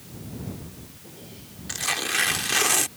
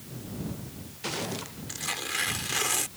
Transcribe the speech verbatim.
(no speech)